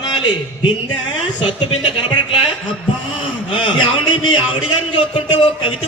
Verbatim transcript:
బిందె సత్తు బిందె కనబడట్లా. అబ్బా ఏమండి మీ ఆవిడ గారిని చూస్తుంటే ఓ కవిత